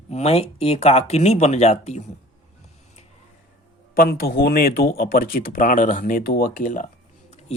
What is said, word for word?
मैं एकाकिनी बन जाती हूँ। पंथ होने दो अपरिचित, प्राण रहने दो अकेला।